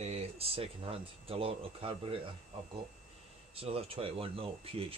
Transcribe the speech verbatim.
uh, second hand Dell'Orto carburetor I've got. It's another twenty-one mil P H